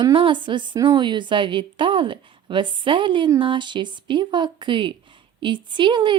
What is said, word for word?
До нас весною завітали веселі наші співаки, і цілий